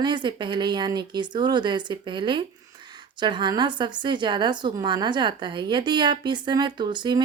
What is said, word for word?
निकलने से पहले यानी कि सूर्योदय से पहले चढ़ाना सबसे ज़्यादा शुभ माना जाता है। यदि आप इस समय तुलसी में